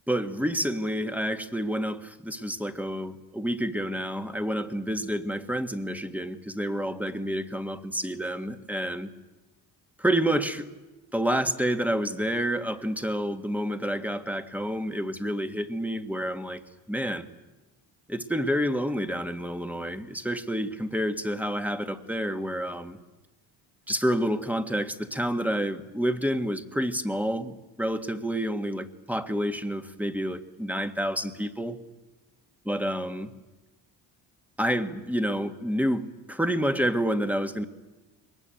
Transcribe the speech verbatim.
But recently, I actually went up this was like a a week ago now, I went up and visited my friends in Michigan 'cause they were all begging me to come up and see them, and pretty much the last day that I was there up until the moment that I got back home, it was really hitting me where I'm like, "Man, it's been very lonely down in Illinois," especially compared to how I have it up there where, um just for a little context, the town that I lived in was pretty small, relatively, only, like, population of maybe, like, nine thousand people, but, um, I, you know, knew pretty much everyone that I was gonna